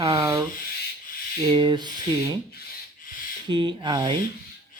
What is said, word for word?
R A C T I